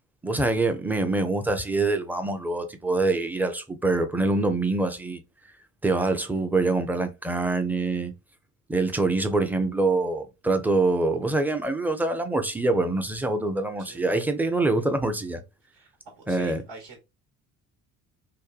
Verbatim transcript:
Vos sabés que me, me gusta así desde el vamos, luego, tipo de ir al súper, ponerle un domingo así, te vas al súper ya a comprar la carne, el chorizo, por ejemplo, trato, vos sabés que a mí me gusta la morcilla, pues no sé si a vos te gusta la Sí. morcilla. Hay gente que no le gusta la morcilla. Ah, pues sí, Eh, hay gente.